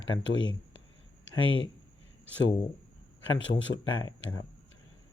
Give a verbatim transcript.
ดันตัวเองให้สู่ขั้นสูงสุดได้นะครับ